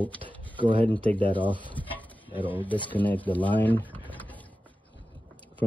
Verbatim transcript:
Go ahead and take that off. That'll disconnect the line